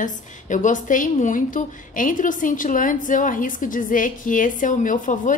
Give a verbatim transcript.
Eu gostei muito. Entre os cintilantes, eu arrisco dizer que esse é o meu favorito.